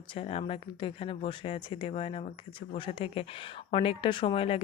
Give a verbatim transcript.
হচ্ছে না। আমরা কিন্তু এখানে বসে আছি, দেবায়ন আমার কাছে বসে থেকে অনেকটা সময় লাগে